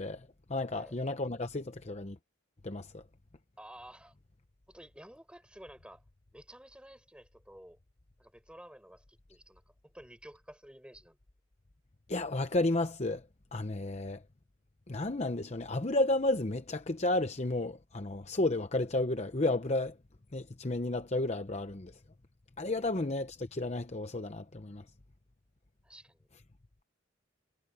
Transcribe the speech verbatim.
で、まあ、なんか夜中お腹空いた時とかに行ってます。ああ、ほんと山岡ってすごいなんか、めちゃめちゃ大好きな人と、なんか別のラーメンのが好きっていう人なんか、本当に二極化するイメージなんで。いや、わかります。あのね、なんなんでしょうね。油がまずめちゃくちゃあるし、もう、あの、層で分かれちゃうぐらい、上油、ね、一面になっちゃうぐらい油あるんですよ。あれが多分ね、ちょっと嫌いな人多そうだなって思います。確かに。